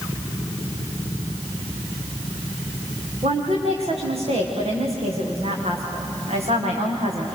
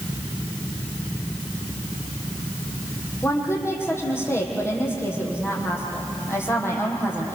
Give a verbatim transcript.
One could make such a mistake, but in this case it was not possible. I saw my own cousin